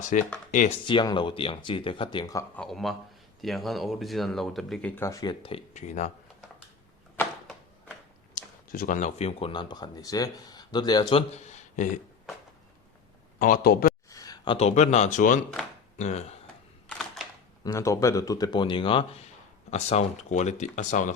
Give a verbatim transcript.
se S chiang lo tiang chi te kha tiang kha a oma tiang han original lo duplicate ka hriat thei thina chu chu kan lo film kon nan pakhat ni se dot le a chon e a to be a to be na chon a to be do tu te poninga a sound quality a sound